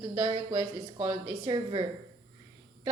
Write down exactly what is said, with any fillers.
to the request is called a server.